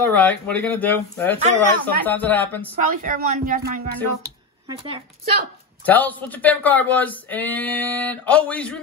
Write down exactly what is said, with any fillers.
All right, what are you gonna do? That's all right. Know, Sometimes my, it happens. Probably favorite one. You guys mind going right there. So tell us what your favorite card was, and always remember.